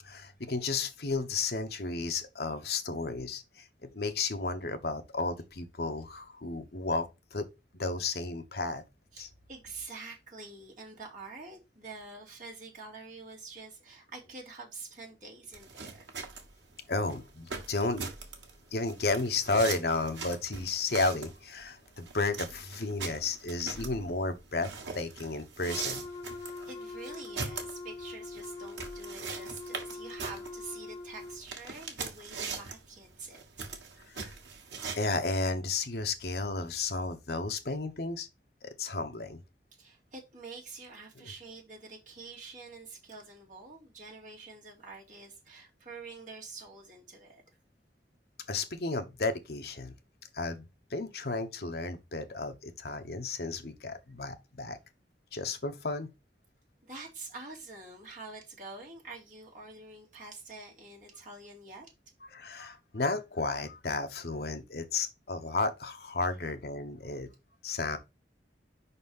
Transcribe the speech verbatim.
You can just feel the centuries of stories. It makes you wonder about all the people who walked th- those same paths. Exactly. And the art, the Fizzy Gallery was just, I could have spent days in there. Oh, don't even get me started on Botticelli. The Birth of Venus is even more breathtaking in person. It really is. Pictures just don't do it justice. You have to see the texture, the way the light hits it. Yeah, and the sheer scale of some of those paintings, it's humbling. It makes you appreciate the dedication and skills involved, generations of artists pouring their souls into it. Uh, speaking of dedication, I've been trying to learn a bit of Italian since we got ba- back, just for fun. That's awesome. How it's going? Are you ordering pasta in Italian yet? Not quite that fluent. It's a lot harder than it sounds.